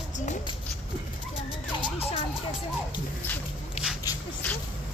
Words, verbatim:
जी क्या वो शांत कैसे है?